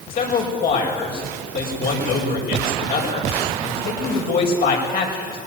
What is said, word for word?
Several choirs placed one over against another, taking the voice by catches